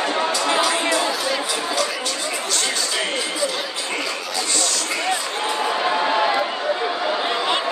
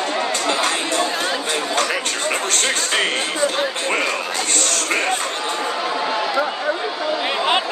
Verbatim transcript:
Capture number sixteen, Will Smith.